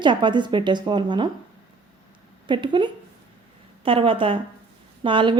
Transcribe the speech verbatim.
చపాతీస్ పెట్టేసుకోవాలి మనం. పెట్టుకుని తర్వాత నాలుగు